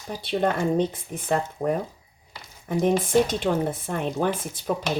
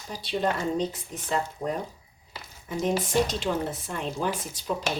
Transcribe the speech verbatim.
spatula and mix this up well, and then set it on the side once it's properly